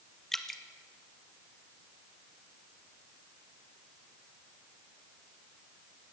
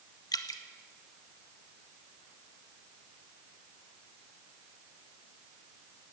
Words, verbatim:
(no speech)